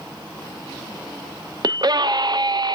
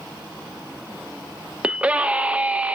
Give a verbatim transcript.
(no speech)